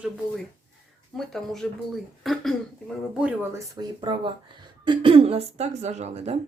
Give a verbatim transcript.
вже були. Ми там уже були. І ми виборювали свої права. Нас так зажали, да?